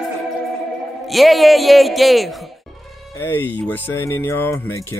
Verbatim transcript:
Yeah, yeah, yeah, yeah. Hey, what's happening, y'all? Matt Kevin.